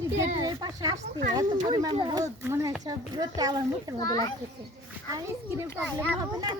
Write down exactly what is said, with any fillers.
এই পাশে আসছে এত পরিমাণ রোদ মনে হচ্ছে রোদটা আমার মুখের মধ্যে লাগতেছে আর স্কিনের প্রবলেম হবে না